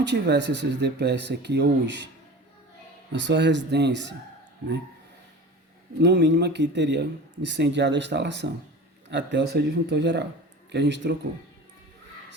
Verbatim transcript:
não tivesse esses D P S aqui hoje, na sua residência, né, no mínimo aqui teria incendiado a instalação, até o seu disjuntor geral, que a gente trocou.